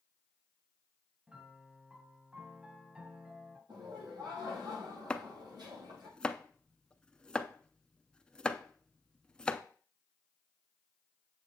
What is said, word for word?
(no speech)